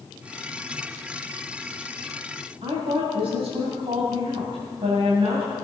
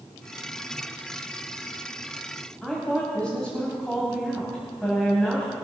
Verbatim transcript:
I thought business would have called me out, but I am not